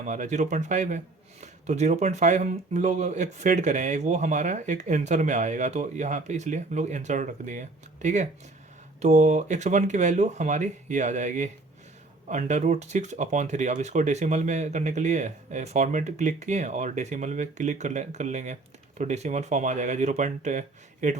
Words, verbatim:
हमारा zero point five है, तो ज़ीरो पॉइंट फाइव हम लोग एक फेड करें, वो हमारा एक आंसर में आएगा, तो यहाँ पे इसलिए हम लोग आंसर रख दिए। ठीक है, तो एक्स वन की वैल्यू हमारी ये आ जाएगी under root six upon three. अब इसको डेसिमल में करने के लिए फॉर्मेट क्लिक किए और डेसिमल में क्लिक कर ले कर लेंगे तो डेसिमल फॉर्म आ जाएगा ज़ीरो पॉइंट एट